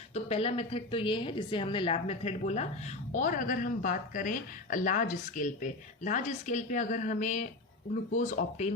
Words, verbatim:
तो पहला मेथड तो ये है जिसे हमने लैब मेथड बोला। और अगर हम बात करें लार्ज स्केल पे, लार्ज स्केल पे अगर हमें ग्लूकोज ऑब्टेन